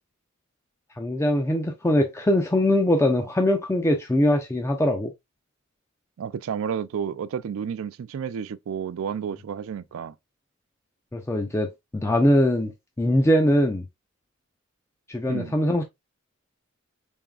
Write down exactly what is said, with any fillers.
당장 핸드폰의 큰 성능보다는 화면 큰 게 중요하시긴 하더라고. 아 그치. 아무래도 또 어쨌든 눈이 좀 침침해지시고 노안도 오시고 하시니까. 그래서 이제 나는 인제는 주변에 음. 삼성